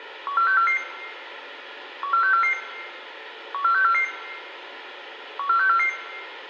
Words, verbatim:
(no speech)